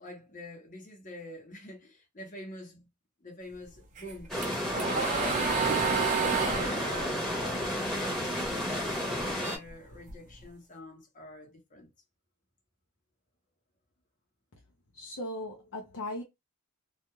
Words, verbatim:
like the this is the the, famous the famous boom. The rejection sounds are different. So a tight